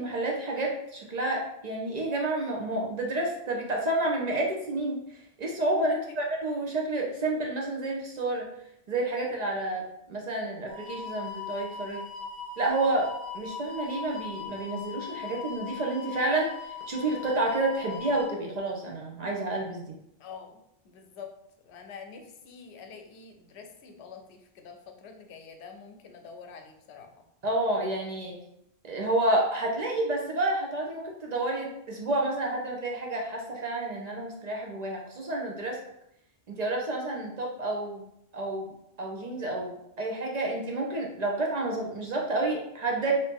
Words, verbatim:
محلات حاجات شكلها يعني ايه يا جماعه، م- م- ده درس ده بيتصنع من مئات السنين. ايه الصعوبه ان انتوا تعملوا شكل سيمبل مثلا زي في الصور، زي الحاجات اللي على مثلا الابلكيشنز لما بتقعدي تتفرجي؟ لا هو مش فاهمه ليه ما, بي... ما بينزلوش الحاجات النظيفه اللي انت فعلا تشوفي القطعه كده تحبيها وتبقي خلاص انا عايزه البس دي. اه بالظبط، انا نفسي الاقي درس يبقى لطيف كده الفترة اللي جاية، ده ممكن ادور عليه بصراحة. اه يعني هو هتلاقي، بس بقى هتقعدي ممكن تدوري اسبوع مثلا لحد ما تلاقي حاجه حاسه فعلا ان انا مستريحه جواها، خصوصا ان دراستك انت لو لابسه مثلا توب او او او جينز او اي حاجه، انت ممكن لو قطعه مش ظابطه قوي هتضايق